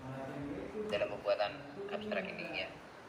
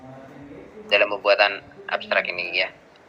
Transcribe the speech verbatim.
dalam pembuatan abstrak ini ya.